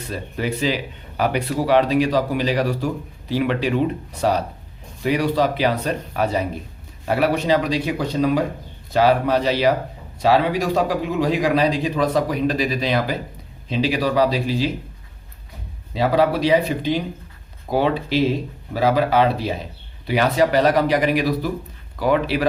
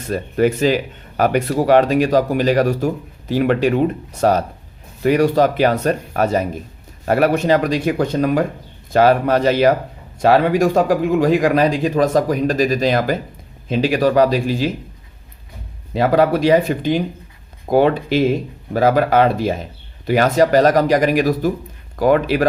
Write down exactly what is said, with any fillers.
तो एक से आप एक्स को काट देंगे तो आपको मिलेगा दोस्तों तीन बट्टे रूट सात। तो ये दोस्तों आपके आंसर आ जाएंगे। अगला क्वेश्चन यहाँ पर देखिए, क्वेश्चन नंबर चार में आ जाइए आप। चार में भी दोस्तों आपका बिल्कुल वही करना है। देखिए थोड़ा सा आपको हिंट दे देते हैं यहाँ पे, हिंट के तौर पर आप देख लीजिए। यहाँ पर आपको दिया है फिफ्टीन कॉट ए बराबर आठ दिया है। तो यहाँ से आप पहला काम क्या करेंगे दोस्तों, कॉट ए